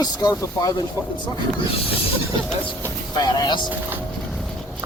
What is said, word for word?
Scarf a five inch fucking sucker. That's fat ass.